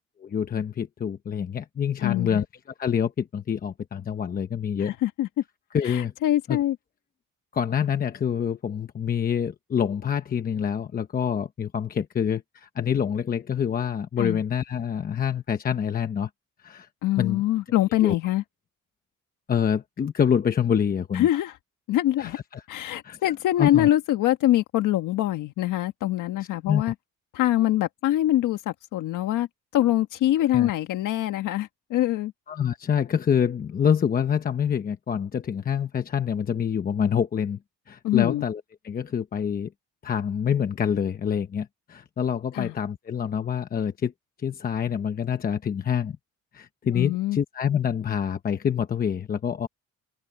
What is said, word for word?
ยูเทิร์นผิดถูก อะไรอย่างเงี้ย ยิ่งชอืานเมืองม นี่ก็ถ้าเลี้ยวผิดบางทีออกไปต่างจังหวัดเลยก็มีเยอะ คือ ใชอ่ ๆ ก่อนหน้านั้นเนี่ยคือผม ผมมีหลงพลาดทีหนึ่งแล้ว แล้วก็มีความเข็ด คืออันนี้หลงเล็ก ๆ ก็คือว่าบค่ริเวะ ณหน้าห้างแฟชั่นไอแลนด์เนาะ อ๋อ มันจะมหลงีอยูไปไหน่ คะ? เอ่อ เกือบหลุดไปชลบุรีอะคุณ นั่นแหละ เส้น เส้นนั้นน่ะรู้สึกว่าจะมีคนหลงบ่อยนะคะตรงนั้นน่ะค่ะ เพราะว่าใช่ ทางมันแบบป้ายมันดูสับสนเนาะว่า ตกลงชี้ไปทางไหนกันแน่นะคะ เออ เออ ใช่ ก็คือรู้สึกว่าถ้าจำไม่ผิดเนี่ย ก่อนจะถึงห้างแฟชั่นเนี่ยมันจะมีอยู่ประมาณ หก เลน แลอือฮ้วึ แต่ละเลนเนี่ยก็คือไปทางไม่เหมือนกันเลย อะไรอย่างเงี้ย แล้วเราก็คไป่ะ ตามเซนส์เรานะว่า เออ ชิด ชิดซ้ายเนี่ยมันก็น่าจะถึงห้าง ทีอืนี้ชิม ดซ้ายมันดันพาไปขึ้นมอเตอร์เวย์ แล้วก็ออก